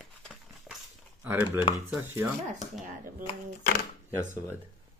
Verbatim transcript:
Are blăniță și ea? Da, și ea are blăniță. Ia să văd.